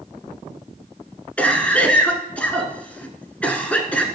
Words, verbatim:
(no speech)